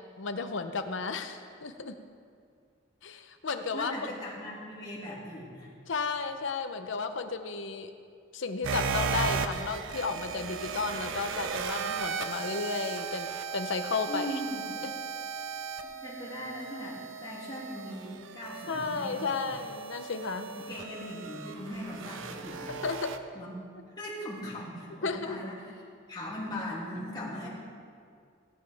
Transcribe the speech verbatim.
มันจะหวนกลับมาเหมือนกับว่ามันจะกลับมาในแบบอื่นใช่ใช่เหมือนกับว่าคนจะมีสิ่งที่จับต้องได้ครั้งนอกที่ออกมาจากดิจิตอลแล้วก็กลายเป็นว่าหวนกลับมาเรื่อยๆเป็นเป็นไซเคิลไปเป็นไปได้แล้วค่ะแฟชั่นมีก้าวใช่ใช่นั่นสิคะเก่งกันดีให้เราได้มันเล่นขำๆขามันบานกลับมา